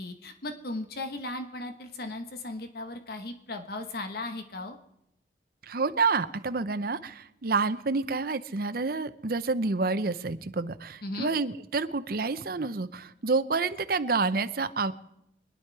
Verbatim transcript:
मग तुमच्याही लहानपणातील सणांचा संगीतावर काही प्रभाव झाला आहे का हो? हो ना. आता बघा ना, लहानपणी काय व्हायचं ना, आता जसं दिवाळी असायची बघा हं, किंवा हं. इतर कुठलाही सण असो, जोपर्यंत त्या गाण्याचा